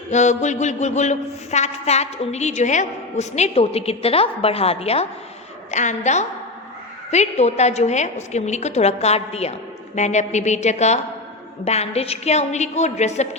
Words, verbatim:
गुलगुल गुलगुल fat fat उंगली जो है उसने तोते की तरफ बढ़ा दिया एंड द फिर तोता जो है उसकी उंगली को थोड़ा काट दिया। मैंने अपने बेटे का बैंडेज किया, उंगली को ड्रेसअप